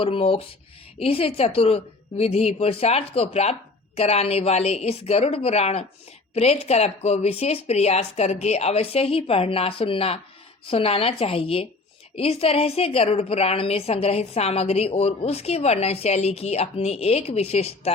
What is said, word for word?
और मोक्ष इस चतुर्विधि पुरुषार्थ को प्राप्त कराने वाले इस गरुड़ पुराण प्रेत कल्प को विशेष प्रयास करके अवश्य ही पढ़ना सुनना सुनाना चाहिए। इस तरह से गरुड़ पुराण में संग्रहित सामग्री और उसकी वर्णन शैली की अपनी एक विशेषता